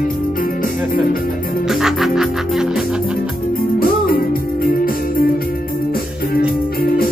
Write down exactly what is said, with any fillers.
(no speech)